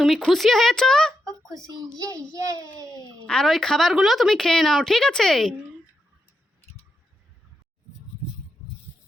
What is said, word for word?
তুমি খুশি হয়েছো? খুব খুশি। ইয়ে ইয়ে। আর ওই খাবারগুলো তুমি খেয়ে নাও, ঠিক আছে?